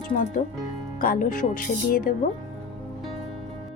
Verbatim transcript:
মতো কালো সর্ষে দিয়ে দেব।